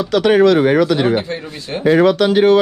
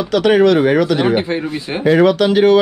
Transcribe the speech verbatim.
എത്ര എഴുപത് രൂപ എഴുപത്തഞ്ച് രൂപ എഴുപത്തഞ്ച് രൂപ